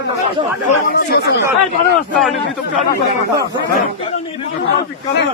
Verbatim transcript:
শেষ হয়ে